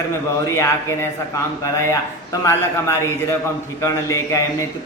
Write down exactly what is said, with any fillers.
में बौरी आके ने ऐसा काम कराया तो मालक हमारी हिजड़े को हम ठिकाना लेके आए, हमने तो